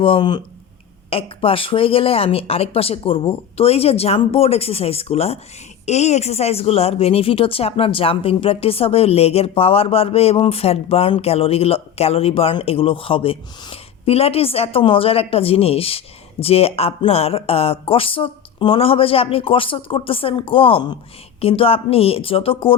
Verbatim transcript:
এবং এক পাশ হয়ে গেলে আমি আরেক পাশে করব। তো এই যে জাম্প বোর্ড এক্সারসাইজগুলো, এই এক্সারসাইজগুলোর বেনিফিট হচ্ছে আপনার জাম্পিং প্র্যাকটিস হবে, লেগের পাওয়ার বাড়বে এবং ফ্যাট বার্ন, ক্যালোরিগুলো ক্যালোরি বার্ন এগুলো হবে। পিলাটিস এত মজার একটা জিনিস যে আপনার কসরত মনে হবে যে আপনি কসরত করতেছেন কম, কিন্তু আপনি যত